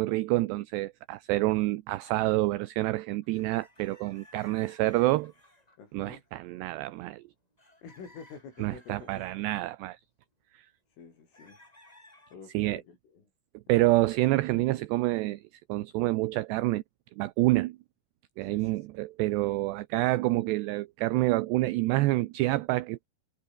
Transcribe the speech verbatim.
rico, entonces hacer un asado versión argentina, pero con carne de cerdo, no está nada mal. No está para nada mal. Sí, sí, sí. Sí, pero sí en Argentina se come y se consume mucha carne vacuna. que hay mu- Pero acá como que la carne vacuna, y más en Chiapas, que